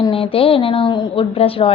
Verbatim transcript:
అయితే నేను would brush